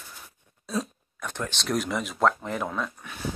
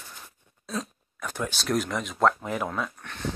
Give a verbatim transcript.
You have to excuse me, I just whacked my head on that.